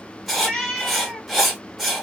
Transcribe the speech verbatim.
(no speech)